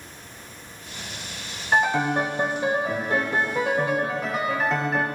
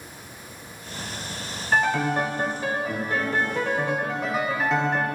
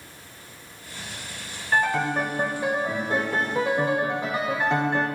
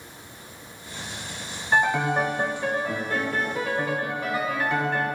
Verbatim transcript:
(no speech)